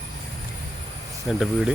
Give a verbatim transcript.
എൻ്റെ വീട്.